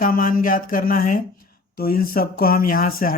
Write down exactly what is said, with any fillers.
का मान ज्ञात करना है। तो इन सबको हम यहाँ से